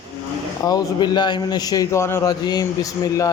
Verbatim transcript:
औज़ु बिल्लाहि मिनश शैतानिर रजीम बिस्मिल्लाह।